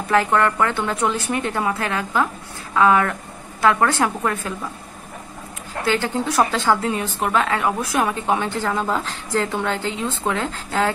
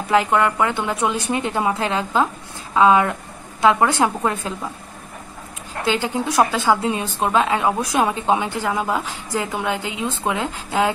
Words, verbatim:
Apply করার পরে তোমরা চল্লিশ মিনিট এটা মাথায় রাখবা আর তারপরে শ্যাম্পু করে ফেলবা। তো এটা কিন্তু সপ্তাহে সাত দিন ইউজ করবা। আর অবশ্যই আমাকে কমেন্টে জানাবা যে তোমরা এটা ইউজ করে